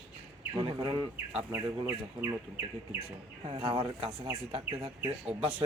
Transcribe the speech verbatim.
মনে করেন আপনাদের গুলো যখন নতুন থেকে কিনছেন টাওয়ারের কাছাকাছি থাকতে থাকতে অভ্যাস